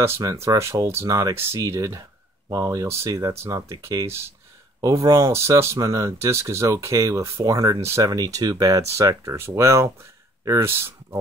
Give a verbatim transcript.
assessment thresholds not exceeded. Well, you'll see that's not the case. Overall assessment on disk is okay with four hundred seventy-two bad sectors. Well, there's a